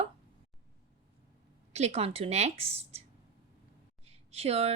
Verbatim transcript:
Click on to next. Here